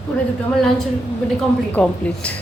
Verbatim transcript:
পুরো দুটো আমার লাঞ্চ মানে কমপ্লিট কমপ্লিট